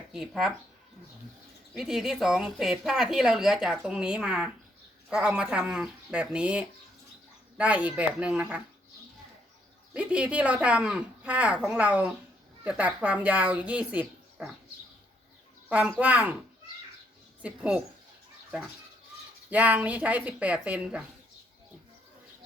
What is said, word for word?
กีบพับวิธีที่สองเศษผ้าที่เราเหลือจากตรงนี้มาก็เอามาทำแบบนี้ได้อีกแบบหนึ่งนะคะวิธีที่เราทำผ้าของเราจะตัดความยาวยี่สิบจ้ะความกว้างสิบหกจ้ะยางนี้ใช้สิบแปดเซนจ้ะ